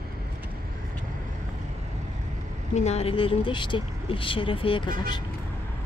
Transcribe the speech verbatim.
Minarelerinde işte ilk şerefeye kadar.